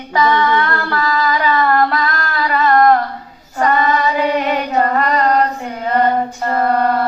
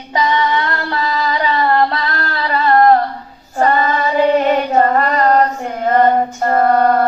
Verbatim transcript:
तामारा मारा सारे जहां से अच्छा।